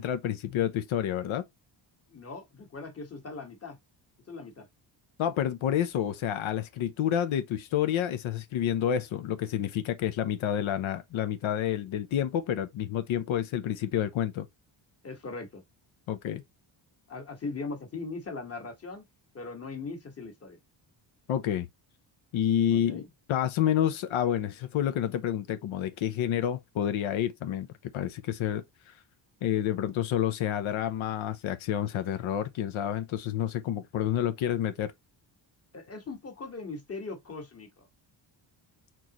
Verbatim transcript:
Entra al principio de tu historia, ¿verdad? No, recuerda que eso está en la mitad. Esto es la mitad. No, pero por eso, o sea, a la escritura de tu historia estás escribiendo eso, lo que significa que es la mitad de la, na- la mitad del, del tiempo, pero al mismo tiempo es el principio del cuento. Es correcto. Ok, A- Así, digamos, así inicia la narración, pero no inicia así la historia. ok. ¿Ok? Y más o menos, ah, bueno, eso fue lo que no te pregunté, como de qué género podría ir también, porque parece que ser, eh, de pronto solo sea drama, sea acción, sea terror, quién sabe, entonces no sé cómo por dónde lo quieres meter. E- Es un poco de misterio cósmico.